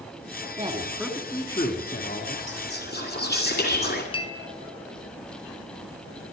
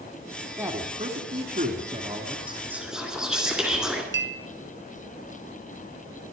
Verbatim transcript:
That is perfectly true, said Oliver. It's just a game.